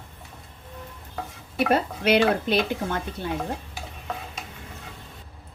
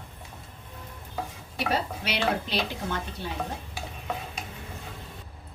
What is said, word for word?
இப்போ வேறு ஒரு பிளேட்டுக்கு மாற்றிக்கலாம். இதில்